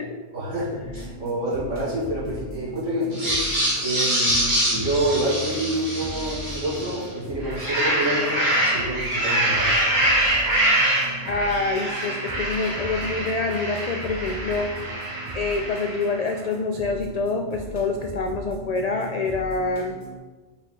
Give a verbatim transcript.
o otros palacios, pero eh, encuentro que eh, yo igual que el grupo nosotros prefiero Ah, listo, es que este es muy ideal. Mira que, por ejemplo, eh, cuando yo iba a estos museos y todo, pues todos los que estábamos afuera eran